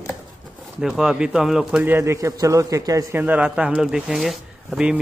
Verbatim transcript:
देखो अभी तो हम लोग खोल लिया, देखिए अब चलो क्या क्या इसके अंदर आता है हम लोग देखेंगे अभी।